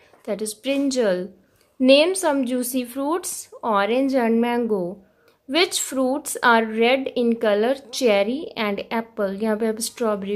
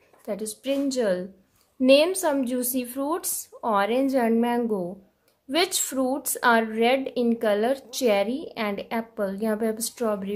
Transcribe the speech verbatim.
that is brinjal. Name some juicy fruits, orange and mango. Which fruits are red in color, cherry and apple. यहाँ पे आप strawberry